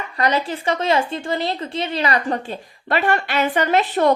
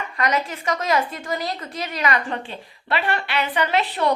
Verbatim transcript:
हालांकि इसका कोई अस्तित्व नहीं है क्योंकि ये ऋणात्मक है, बट हम आंसर में शो